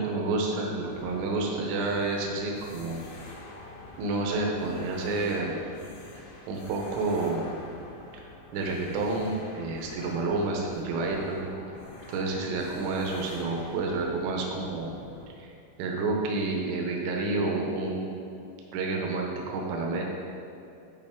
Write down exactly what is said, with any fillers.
Me gusta, lo que más me gusta ya es así como, no sé, podría ser un poco de reggaetón, eh, estilo Maluma, estilo J Balvin. Entonces sí sería como eso, si no puede ser algo más como el Rookie, eh, Big Darío, un reggae romántico panameño.